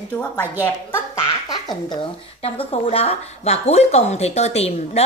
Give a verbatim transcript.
Chúa và dẹp tất cả các hình tượng trong cái khu đó. Và cuối cùng thì tôi tìm đến